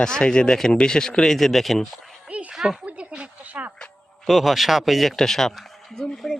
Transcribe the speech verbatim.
আচ্ছা এই যে দেখেন বিশেষ করে এই যে দেখেন এই সাপ ওই দেখেন একটা সাপ ও হ্যাঁ সাপ এই যে একটা সাপ জুম করে